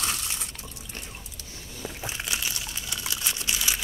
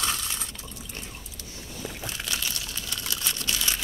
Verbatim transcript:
(no speech)